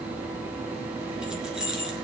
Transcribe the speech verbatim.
(no speech)